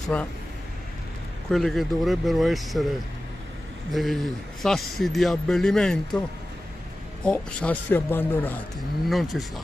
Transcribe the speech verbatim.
Fra quelli che dovrebbero essere dei sassi di abbellimento o sassi abbandonati, non si sa.